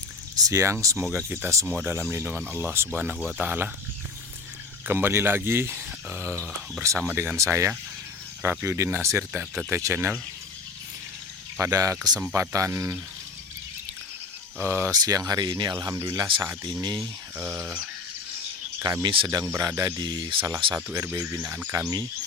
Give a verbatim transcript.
siang. Semoga kita semua dalam lindungan Allah Subhanahu wa Ta'ala. Kembali lagi uh, bersama dengan saya Rafiuddin Nasir, T F T T Channel. Pada kesempatan uh, siang hari ini, alhamdulillah saat ini uh, kami sedang berada di salah satu R B binaan kami